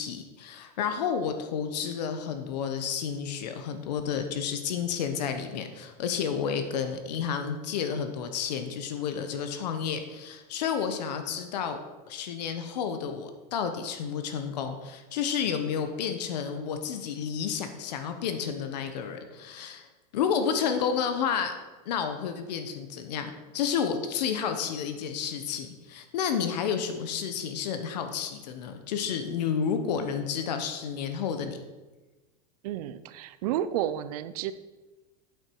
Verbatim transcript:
题。然后我投资了很多的心血，很多的就是金钱在里面，而且我也跟银行借了很多钱，就是为了这个创业。所以我想要知道十年后的我到底成不成功，就是有没有变成我自己理想想要变成的那一个人。如果不成功的话，那我会变成怎样？这是我最好奇的一件事情。那你还有什么事情是很好奇的呢？就是你如果能知道十年后的你。嗯，如果我能知